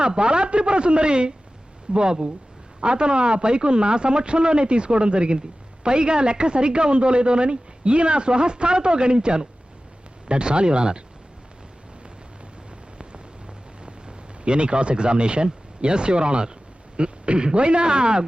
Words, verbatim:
బాలా త్రిపుర సుందరి బాబు, అతను ఆ పైకు నా సమక్షంలోనే తీసుకోవడం జరిగింది. పైగా లెక్క సరిగ్గా ఉందో లేదోనని ఈ నా స్వహస్తాలతో గణించాను. That's all your honour. Any cross examination? Yes your honour. గోయినా